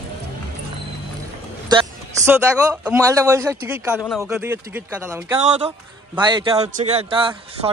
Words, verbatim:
So দেখো মালটা বলছে টিকিট কাটবো না, ওকে দিয়ে টিকিট কাটালাম। কেন বলতো ভাই, এটা হচ্ছে কি একটা